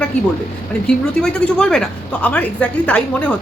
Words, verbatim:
কি বলবে, মানে ভীমরতি বই তো কিছু বলবে না। তো আমার এক্স্যাক্টলি তাই মনে হচ্ছে।